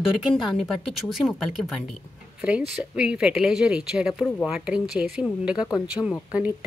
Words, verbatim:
దొరికిన దాన్ని బట్టి చూసి మొక్కలకి ఇవ్వండి. ఫ్రెండ్స్, ఈ ఫెర్టిలైజర్ ఇచ్చేటప్పుడు వాటరింగ్ చేసి ముందుగా కొంచెం మొక్కని